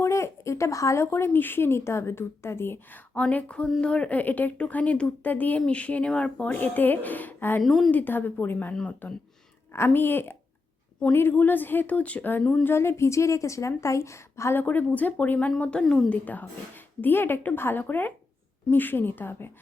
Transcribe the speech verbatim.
করে এটা ভালো করে মিশিয়ে নিতে হবে দুধটা দিয়ে। অনেকক্ষণ ধরে এটা একটুখানি দুধটা দিয়ে মিশিয়ে নেওয়ার পর এতে নুন দিতে হবে পরিমাণ মতন। আমি পনিরগুলো যেহেতু নুন জলে ভিজিয়ে রেখেছিলাম তাই ভালো করে বুঝে পরিমাণ মতো নুন দিতে হবে, দিয়ে এটা একটু ভালো করে মিশিয়ে নিতে হবে।